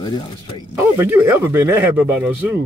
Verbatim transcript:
I was straight. I don't think you ever been that happy about no shoes.